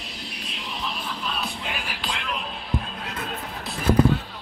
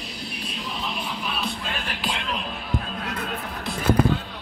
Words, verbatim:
(no speech)